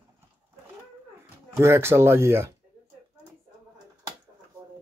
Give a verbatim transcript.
Yhdeksän lajia.